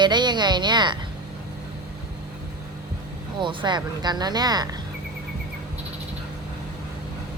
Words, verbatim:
ได้ยังไงเนี่ยโอ้แสบเหมือนกันนะเนี่ย